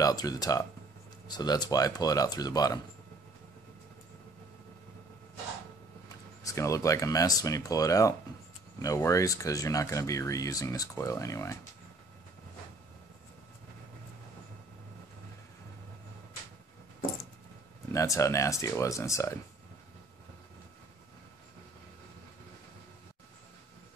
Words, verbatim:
out through the top. So that's why I pull it out through the bottom. It's going to look like a mess when you pull it out. No worries, because you're not going to be reusing this coil anyway. And that's how nasty it was inside.